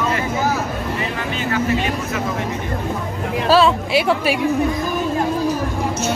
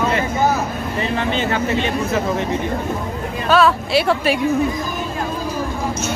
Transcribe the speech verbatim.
एक हफ्ते के लिए फुर्सत हो गई वीडियो। हाँ एक हफ्ते की।